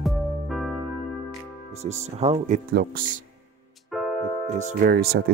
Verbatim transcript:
This is how it looks. It is very satisfying.